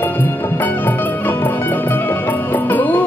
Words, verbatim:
(no speech)